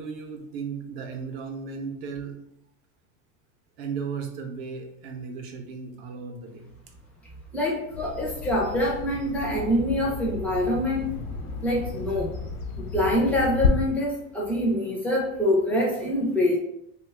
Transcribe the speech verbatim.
Do you think the environmental endeavors the way and negotiating all over the day? Like, uh, is development the enemy of environment? Like, no. Blind development is uh, we measure progress in waste.